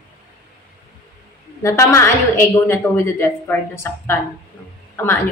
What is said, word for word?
Natamaan yung ego na to with the death card, nasaktan. No? Tamaan yung